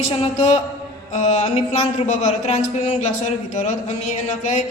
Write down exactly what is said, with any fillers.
Editionতো আমি প্লান্ট ৰুব পাৰোঁ ট্ৰান্সপ্লান্ট গ্লাছৰ ভিতৰত আমি এনেকৈ